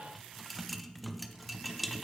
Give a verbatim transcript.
(no speech)